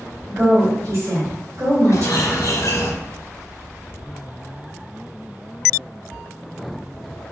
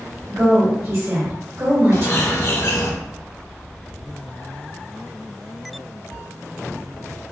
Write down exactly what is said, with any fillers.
Go, he said. Go, my child.